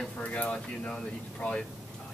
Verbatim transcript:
For a guy like you, knowing that you could probably